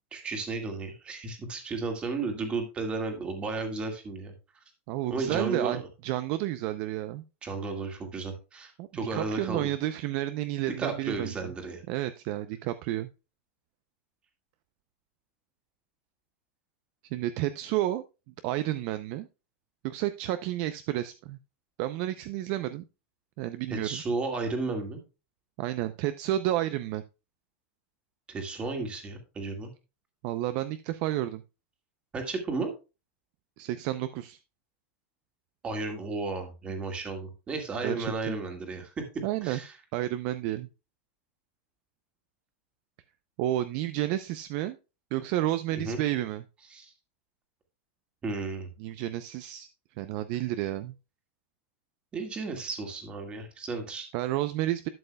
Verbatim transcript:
Türkçesi neydi onun ya? Türkçesini hatırlamıyorum da The Good, Bad and Ugly. O bayağı güzel filmdi ya. Ama o Ama güzel de Django, An- Django da güzeldir ya. Django da çok güzel. Çok arada DiCaprio'nun kaldım. oynadığı filmlerin en iyilerinden biri DiCaprio bence. güzeldir ya. Evet ya, DiCaprio. Şimdi Tetsuo Iron Man mi? Yoksa Chungking Express mi? Ben bunların ikisini de izlemedim. Yani bilmiyorum. Tetsuo Iron Man mi? Aynen. Tetsuo the Iron Man. Tetsuo hangisi ya acaba? Vallahi ben de ilk defa gördüm. Kaç yapımı? seksen dokuz. Iron Oha. Ey maşallah. Neyse Iron Man Gerçekten. Iron Man'dir ya. Aynen. Iron Man diyelim. O New Genesis mi? Yoksa Hı Rosemary's hı. Baby mi? Hmm. New Genesis fena değildir ya. İyi Genesis olsun abi ya. Güzeldir. Ben Rosemary's